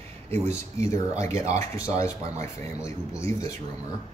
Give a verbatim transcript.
It was either I get ostracized by my family who believe this rumor,